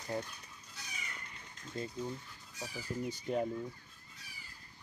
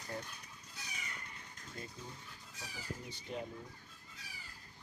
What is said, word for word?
অর্থাৎ বেগুন, পাশাপাশি মিষ্টি আলু,